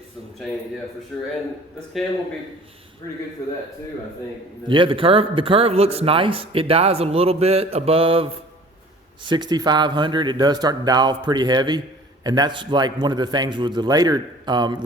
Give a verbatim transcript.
some change, yeah, for sure. And this cam will be pretty good for that too, I think. You know, yeah, the curve the curve looks nice. It dies a little bit above sixty-five hundred. It does start to die off pretty heavy, and that's like one of the things with the later um,